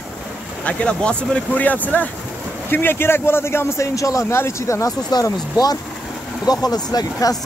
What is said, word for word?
Akalar bosimini ko'ryapsizlar. Kimga kerak bo'ladigan bo'lsa inshaalloh nalichida nasoslarimiz bor. Xudo xolasa sizlarga